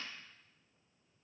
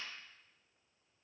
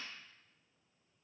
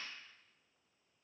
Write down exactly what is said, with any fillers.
(no speech)